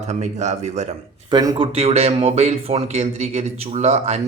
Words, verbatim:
പ്രാഥമിക വിവരം. പെൺകുട്ടിയുടെ മൊബൈൽ ഫോൺ കേന്ദ്രീകരിച്ചുള്ള